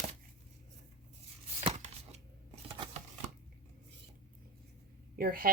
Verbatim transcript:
Your head